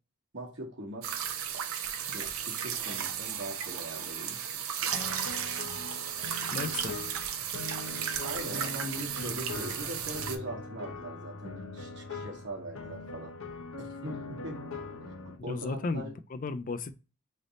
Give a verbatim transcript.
Mafya kurmak yok, şirket kurmaktan daha kolay ayarlayayım. Neyse. Aynen, ben bunu söyleyeyim. Bir de sonra gözaltına aldılar zaten. Çıkış yasağı verdiler falan. Ya zaten bu kadar basit